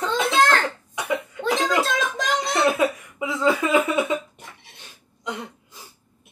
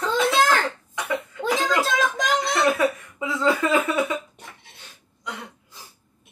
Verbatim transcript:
Punya! Punya mencolok banget. Pedes banget.